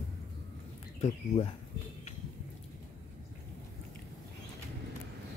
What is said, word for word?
berbuah.